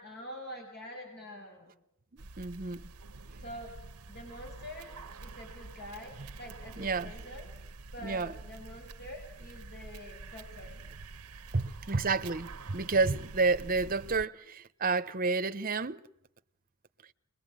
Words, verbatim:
Oh, I got it now. Mm-hmm. So the monster is a good guy, like a good yeah. Vendor, but yeah. the monster is the doctor. Exactly, because the the doctor uh, created him